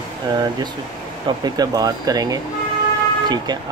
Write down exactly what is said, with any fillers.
जिस टॉपिक पे बात करेंगे, ठीक है।